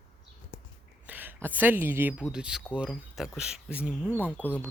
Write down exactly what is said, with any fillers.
А це лілії будуть скоро. Також зніму вам, коли буду.